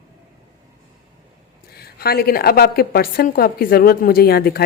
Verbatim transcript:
हाँ, लेकिन अब आपके पर्सन को आपकी ज़रूरत मुझे यहाँ दिखाई